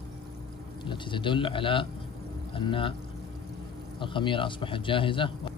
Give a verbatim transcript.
التي تدل على أن الخميرة أصبحت جاهزة.